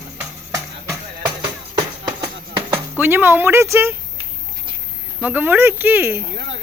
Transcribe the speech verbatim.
കുഞ്ഞു മോമുടി വെച്ചേ മുഖം മൂടി വെക്കേ.